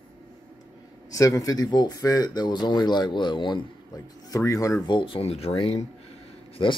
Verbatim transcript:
seven fifty volt fit that was only like what one like three hundred volts on the drain. So that's